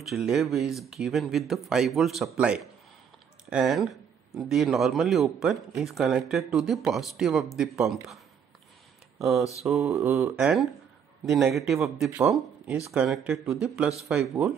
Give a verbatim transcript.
relay is given with the five volt supply, and the normally open is connected to the positive of the pump. Uh, so uh, and the negative of the pump is connected to the plus five volt